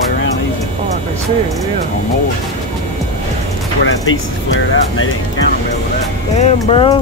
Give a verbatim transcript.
around easy. Oh, I can see it, yeah. Or more. That's where that piece is flared out and they didn't count them well with that. Damn, bro.